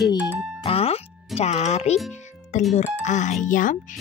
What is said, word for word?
Kita cari telur ayam